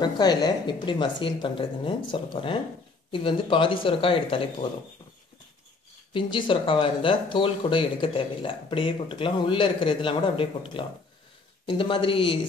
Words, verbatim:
சுரக்காயில் எப்படி மசியல் பண்ணுறதுன்னு சொல்ல போகிறேன். இது வந்து பாதி சுரக்காய் எடுத்தாலே போதும். பிஞ்சு சுரக்காவாக இருந்தால் தோல் கூட எடுக்க தேவையில்லை, அப்படியே போட்டுக்கலாம். உள்ளே இருக்கிற இதெல்லாம் கூட அப்படியே போட்டுக்கலாம். இந்த மாதிரி